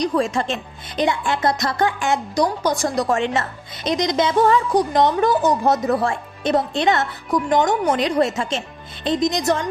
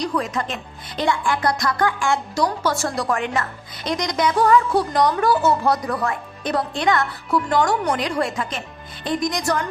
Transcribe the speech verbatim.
হয়ে থাকেন। এরা একা থাকা একদম পছন্দ করেন না। এদের ব্যবহার খুব নম্র ও ভদ্র হয় এবং এরা খুব নরম মনের হয়ে থাকেন। এই দিনে জন্ম